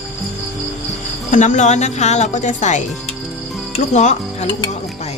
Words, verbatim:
พอน้ำร้อนนะคะเราก็จะใส่ลูกเงาะค่ะลูกเงาะลงไป